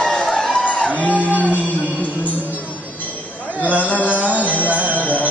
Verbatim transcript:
La la la.